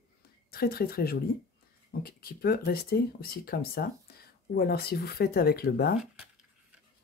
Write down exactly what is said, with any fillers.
Très, très, très joli. Donc, qui peut rester aussi comme ça. Ou alors, si vous faites avec le bas,